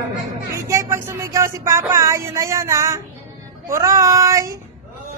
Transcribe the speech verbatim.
P J, pag sumigaw si Papa, yun na yun ha. Puroy!